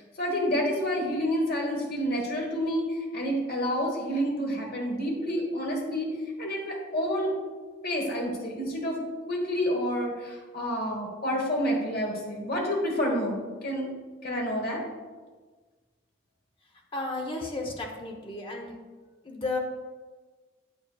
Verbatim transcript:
So I think that is why healing in silence feels natural to me, and it allows healing to happen deeply, honestly, and at my own pace, I would say, instead of quickly or uh, performatively, I would say. What you prefer more? Can can I know that? Uh, yes, yes, definitely. And the